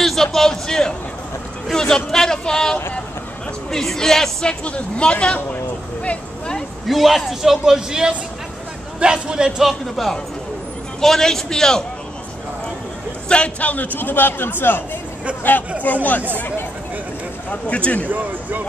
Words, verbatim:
He's a bullshit. He was a pedophile. He, he had sex with his mother. Wait, what? You watched the show Bourgeois? That's what they're talking about. On H B O. They ain't telling the truth about themselves. For once. Continue.